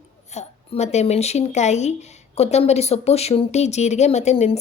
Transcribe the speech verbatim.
ಮತ್ತು ಮೆಣಸಿನ್ಕಾಯಿ, ಕೊತ್ತಂಬರಿ ಸೊಪ್ಪು, ಶುಂಠಿ, ಜೀರಿಗೆ ಮತ್ತು ನೆನೆಸಿ